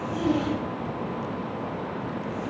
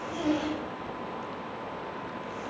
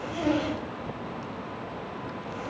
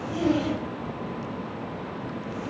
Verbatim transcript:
(no speech)